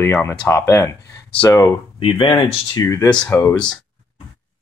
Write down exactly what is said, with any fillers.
on the top end. So the advantage to this hose